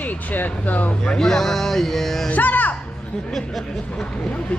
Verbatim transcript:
Shit, so yeah, yeah. Shut up!